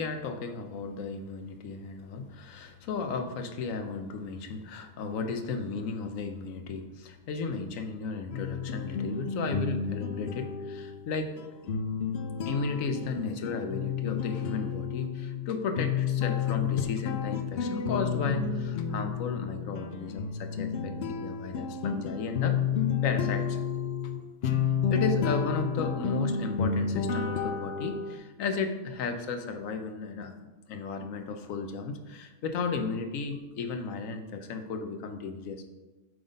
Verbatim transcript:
We are talking about the immunity and all. So, uh, firstly, I want to mention uh, what is the meaning of the immunity. As you mentioned in your introduction, little bit, so I will elaborate it. Like, immunity is the natural ability of the human body to protect itself from disease and the infection caused by harmful microorganisms such as bacteria, virus, fungi, and the parasites. It is uh, one of the most important systems of the body as it helps us survive in an uh, environment of full germs. Without immunity, even minor infection could become dangerous.